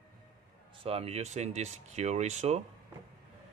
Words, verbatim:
So I'm using this Kyoriso